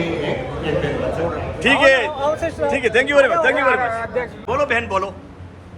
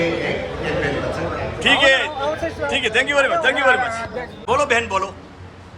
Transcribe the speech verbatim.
ठीक है ठीक है, thank you very much, thank you very much. बोलो बहन बोलो।